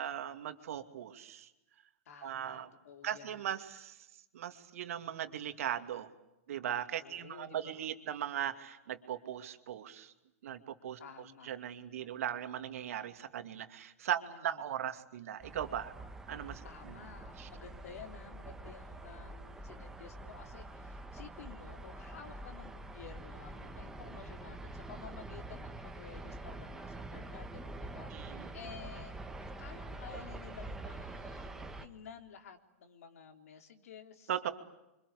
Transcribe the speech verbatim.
ah, mag-focus. Tama, Um, totoo kasi 'yan. mas mas 'yun ang mga delikado, 'di ba? Kaysa yung Oo, mga 'di ba? maliliit na mga nagpo-post-post, nagpo-post-post Tama. diyan na hindi wala rin naman nangyayari sa kanila, sayang lang Mm. oras nila. Ikaw ba, ano masasabi mo? Tama, maganda 'yan, ah, maganda 'yang, um, sinuggest mo kasi isipin mo hawak ka ng gobyerno ngayon sa pamamagitan ng influence na nasa kanya, 'di ba? Eh, paano kaya nila tingnan lahat ng mga messages, Totoo.